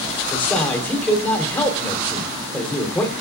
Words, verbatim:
Besides, he could not help noticing that as he was waiting